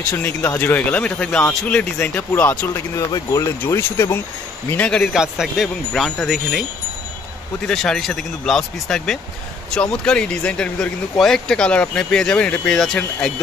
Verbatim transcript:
Collection নিয়ে কিন্তু হাজির হয়ে গেলাম। এটা থাকবে আঁচলের ডিজাইনটা, পুরো আঁচলটা কিন্তু এভাবে গোল্ডের জরি সুতো এবং মিনাকারির কাজ থাকবে এবং ব্র্যান্ডটা দেখে নেই। প্রতিটা শাড়ির সাথে কিন্তু ব্লাউজ পিস থাকবে। চমৎকার এই ডিজাইনটার ভিতরে কিন্তু কয়েকটা কালার আপনি পেয়ে যাবেন। এটা পেয়ে যাচ্ছেন একদম